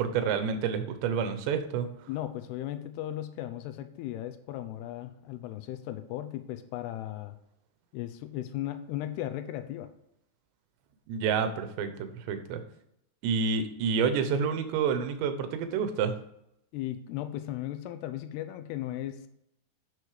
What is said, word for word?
porque realmente les gusta el baloncesto. No, pues obviamente todos los que damos esa actividad es por amor a- al baloncesto, al deporte, y pues para, es, es una, una actividad recreativa. Ya, perfecto, perfecto. Y, y oye, ¿eso es lo único, el único deporte que te gusta? Y no, pues también me gusta montar bicicleta, aunque no es